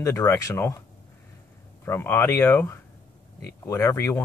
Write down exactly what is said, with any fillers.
the directional from audio, whatever you want.